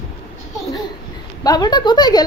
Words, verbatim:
বাবুটা কোথায় গেল?